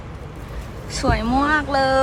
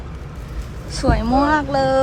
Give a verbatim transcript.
สวยมากเลย